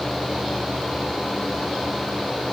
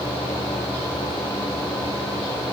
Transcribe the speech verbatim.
(no speech)